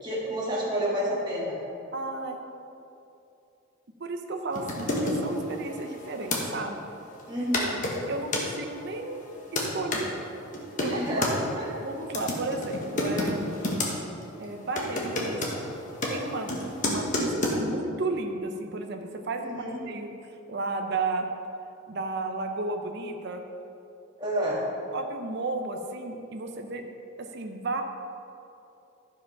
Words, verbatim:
Que que você acha que valeu mais a pena? Ai, por isso que eu falo assim, que são experiências diferentes, sabe? Uhum. Eu não consigo nem escolher. Vamos lá, por exemplo, é, é, Barreiras tem uma, uma coisa muito linda, assim, por exemplo, você faz um passeio lá da, da Lagoa Bonita, Aham. sobe um morro assim e você vê assim, vá